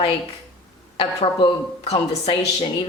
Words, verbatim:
like a proper conversation.